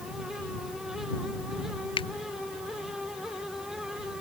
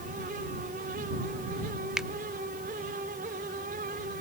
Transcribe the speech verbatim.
(no speech)